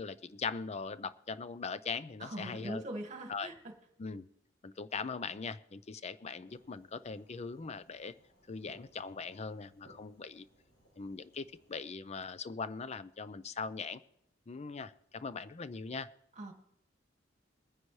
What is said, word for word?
là truyện tranh đồ đọc cho nó cũng đỡ chán thì nó sẽ Ờ, hay đúng hơn. rồi ha. Rồi, ừm, mình cũng cảm ơn bạn nha, những chia sẻ của bạn giúp mình có thêm cái hướng mà để thư giãn nó trọn vẹn hơn nè, mà không bị, ừm, những cái thiết bị mà xung quanh nó làm cho mình xao nhãng, ừm, nha. Cảm ơn bạn rất là nhiều nha. Ờ.